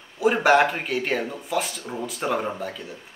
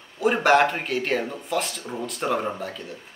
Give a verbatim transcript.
ഒരു battery കയറ്റിയായിരുന്നു first roadster അവരുണ്ടാക്കിയത്.